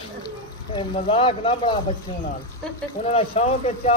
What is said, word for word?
मजाक ना बड़ा बच्चों नाल उन्होंने शौक